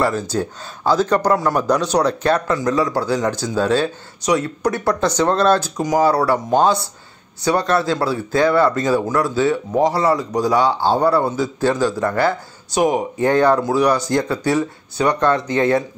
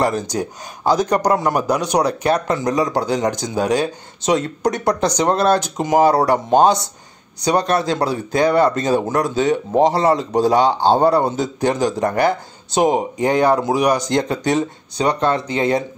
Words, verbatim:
இருந்துச்சு. அதுக்கப்புறம் நம்ம தனுஷோட கேப்டன் மில்லர் படத்தில் நடிச்சிருந்தாரு. ஸோ இப்படிப்பட்ட சிவராஜ்குமாரோட மாஸ் சிவகார்த்திகேயன் படத்துக்கு தேவை அப்படிங்கிறத உணர்ந்து மோகன்லாலுக்கு பதிலாக அவரை வந்து தேர்ந்தெடுத்துட்டாங்க. ஸோ ஏஆர் முருகதாஸ் இயக்கத்தில் சிவகார்த்திகேயன்